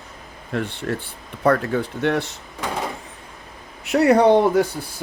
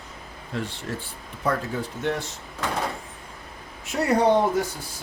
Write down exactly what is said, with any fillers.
because it's the part that goes to this. Show you how all this is